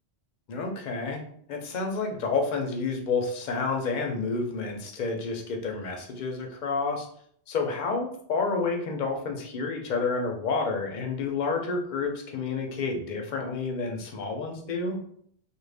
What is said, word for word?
Okay. It sounds like dolphins use both sounds and movements to just get their messages across. So, how far away can dolphins hear each other underwater? And do larger groups communicate differently than small ones do?